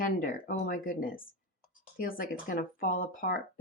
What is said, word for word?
Gender. Oh my goodness. Feels like it's going to fall apart.